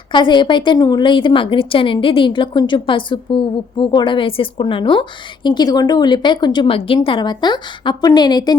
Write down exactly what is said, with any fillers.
కాసేపు అయితే నూనెలో ఇది మగ్గనిచ్చానండి. దీంట్లో కొంచెం పసుపు ఉప్పు కూడా వేసేసుకున్నాను. ఇంక ఇదిగోండి ఉల్లిపాయ కొంచెం మగ్గిన తర్వాత అప్పుడు నేనైతే